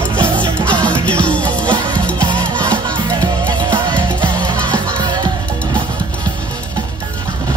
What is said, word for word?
(no speech)